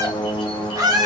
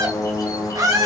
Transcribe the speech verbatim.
(no speech)